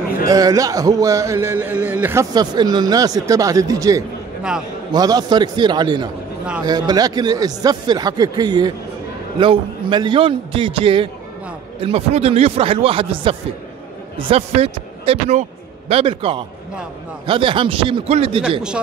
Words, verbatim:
آه لا هو اللي خفف انه الناس اتبعت الدي جي. نعم. وهذا اثر كثير علينا. نعم. آه لكن الزفه الحقيقيه لو مليون دي جي، نعم، المفروض انه يفرح الواحد بالزفه، زفه ابنه باب القاعه. نعم نعم، هذا اهم شيء من كل الدي جي.